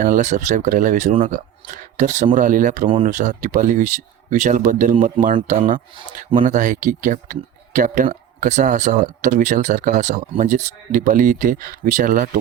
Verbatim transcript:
चॅनलला सबस्क्राईब करायला विसरू नका। तर समोर आलेल्या प्रमाणानुसार दीपाली विश विशालबद्दल मत मांडताना म्हणत आहे की कॅप्टन कॅप्टन कसा असावा तर विशालसारखा असावा, म्हणजेच दीपाली इथे विशालला